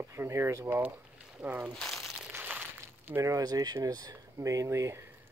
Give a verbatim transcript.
from here as well. Um, mineralization is mainly